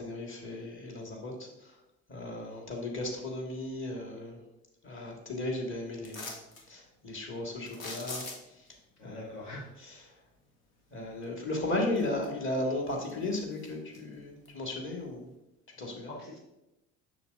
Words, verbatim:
Tenerife et, et Lanzarote. Euh, en termes de gastronomie, euh, à Tenerife, j'ai bien aimé les, les churros au chocolat. Euh, D'accord. euh, le, le fromage, il a, il a un nom particulier, celui que tu, tu mentionnais, ou tu t'en souviens? Oxy-